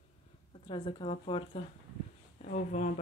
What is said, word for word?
Atrás daquela porta é o vão abaixo.